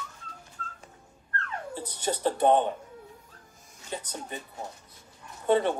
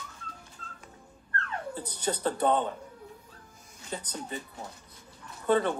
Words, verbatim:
It's just a dollar. Get some Bitcoins. Put it away.